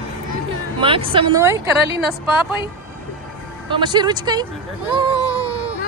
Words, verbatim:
Макс со мной, Каролина с папой. Помаши ручкой.